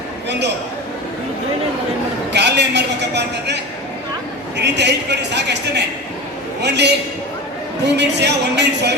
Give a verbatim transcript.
ಒಂದು ಕಾಲ ಏನ್ ಮಾಡ್ಬೇಕಪ್ಪ ಅಂತಂದ್ರೆ ಈ ರೀತಿ ಐದು ಕೊಡಿ ಸಾಕಷ್ಟೇನೆ. Only two minutes one minutes